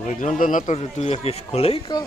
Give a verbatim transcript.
Wygląda na to, że tu jakaś kolejka.